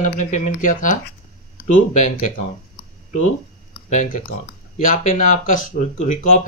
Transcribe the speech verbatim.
अपने पेमेंट किया था to bank account, to bank account. यहाँ पे ना आपका रिकॉप